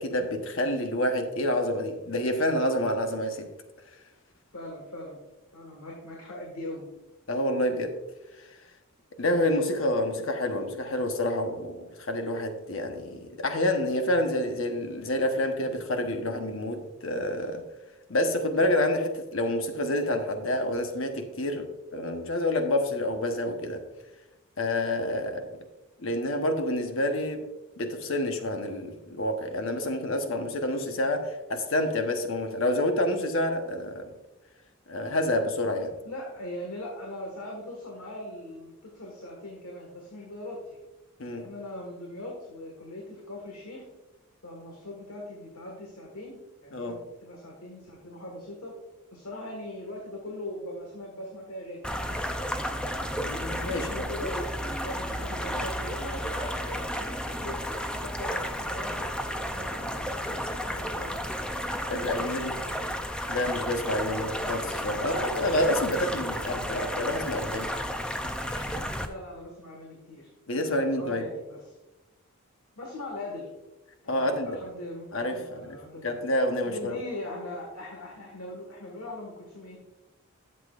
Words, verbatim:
كده بتخلي الواحد ايه العظمه دي، ده هي فعلا عظمه على عظمه يا ست. فعلا فعلا، انا معاك معاك حق في دي قوي. اه والله بجد. لا هي الموسيقى الموسيقى حلوه، الموسيقى حلوه الصراحه، وبتخلي الواحد يعني احيانا هي فعلا زي زي زي الافلام كده بتخرج الواحد من المود. آه، بس خد بالك انا عندي حته لو الموسيقى زادت عن حدها وانا سمعت كتير، آه، مش عايز اقول لك بفصل او بزهق وكده. آه، لانها برضو بالنسبه لي بتفصلني شويه عن الواقع. يعني انا مثلا ممكن اسمع الموسيقى نص ساعه استمتع بس ممتع، لو زودت عن نص ساعه لا، آه، هزهق بسرعه يعني. لا يعني لا، انا ساعات بتوصل معايا ال- تكسر الساعتين كمان، بس مش بإرادتي. لان مم. انا من دمياط وكليتي في كفر الشيخ، فالمواصلات بتاعتي بتعدي الساعتين، يعني اه. بتبقى ساعتين ساعتين وحاجه بسيطه. الصراحه يعني الوقت ده كله ببقى اسمع بسمع فيه اغاني. ماشي. الأغاني، لا مش بسمع أغاني خالص الصراحة. أنا بسمع أغاني مش أكتر، أنا بسمع أغاني. لا لا، انا بسمع اغاني كتير. بتسمع مين طيب؟ قريب بس بسمع لادل. اه عادل اكتر ده. حد ممكن عارف عارف، آه، كانت لها أغنية ادل مشهورة. دي، احنا احنا احنا احنا بنقول احنا بنقول على ام كلثوم ايه؟